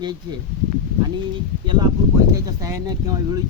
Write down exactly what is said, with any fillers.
प्यायचे आणि याला आपण कोयत्याच्या सहाय्याने किंवा वेळी